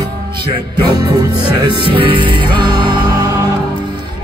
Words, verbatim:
že dokud se zpívá,